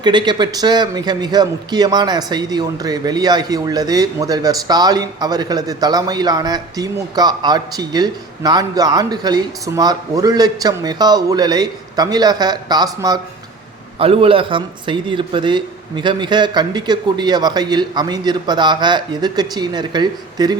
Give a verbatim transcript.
கிடைக்கப்பெற்ற மிக மிக முக்கியமான செய்தி ஒன்று வெளியாகியுள்ளது. முதல்வர் ஸ்டாலின் அவர்களது தலைமையிலான திமுக ஆட்சியில் நான்கு ஆண்டுகளில் சுமார் ஒரு லட்சம் மெகா ஊழலை தமிழக டாஸ்மாக் அலுவலகம் செய்திருப்பது மிக மிக கண்டிக்கக்கூடிய வகையில் அமைந்திருப்பதாக எதிர்க்கட்சியினர்கள் தெரிவி